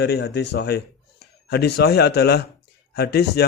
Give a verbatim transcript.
dari hadis sahih. Hadis sahih adalah hadis yang